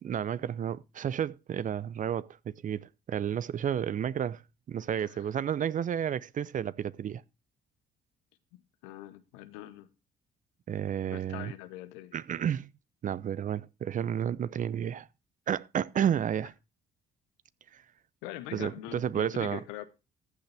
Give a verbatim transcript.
No, el Minecraft no. O sea, yo era rebot de chiquito. El, no sé, yo el Minecraft no sabía que se. O sea, no, no no sabía la existencia de la piratería. Ah, bueno, no, no. No está Eh, bien la piratería. no, pero bueno, pero yo no, no tenía ni idea. Ah, ya. Igual en Entonces, Minecraft no, entonces por no tenés que eso. descargar.